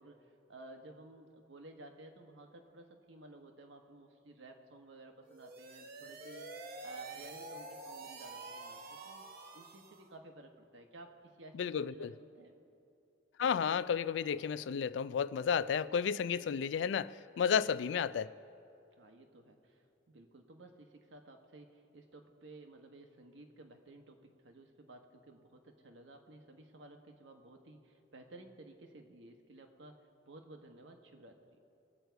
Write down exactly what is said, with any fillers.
और अ, जब हम कॉलेज जाते हैं तो वहाँ का थोड़ा-सा थीम अलग होता है, वहाँ पे मोस्टली रैप सॉन्ग वगैरह पसंद आते हैं, थोड़े-से अ, हरियाणवी टोन के सॉन्ग मुझे ज़्यादा पसंद आते हैं, तो उस चीज़ से भी काफ़ी फ़र्क पड़ता है। क्या आप किसी ऐसे बिल्कुल, संगीत को बिल्कुल। सुनते हैं? हाँ, हाँ, कभी-कभी देखिए मैं सुन लेता हूँ, बहुत मज़ा आता है। आप कोई भी संगीत सुन लीजिए, है ना? मज़ा सभी में आता है। हाँ, ये तो है। बिल्कुल, तो बस इसी के साथ आपसे इस टॉपिक पे मतलब ये संगीत का बेहतरीन टॉपिक था जो इस पे बात करके बहुत अच्छा लगा। आपने सभी सवालों के जवाब बहुत ही बेहतरीन तरीके से दिए, इसके लिए आपका बहुत-बहुत धन्यवाद। शुभ रात्रि।